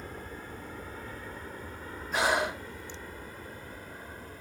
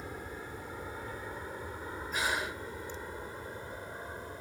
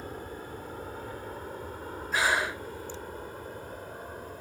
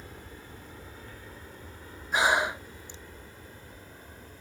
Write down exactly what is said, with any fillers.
(no speech)